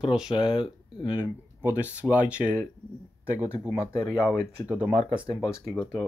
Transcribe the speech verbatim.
proszę podesłajcie tego typu materiały, czy to do Marka Stębalskiego, to